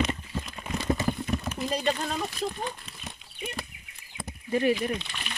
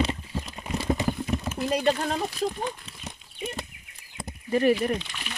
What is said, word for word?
Minay daghan na magsok mo. Dire, dire.